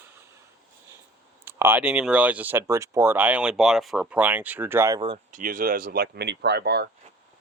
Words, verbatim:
I didn't even realize it said Bridgeport. I only bought it for a prying screwdriver to use it as a like mini pry bar.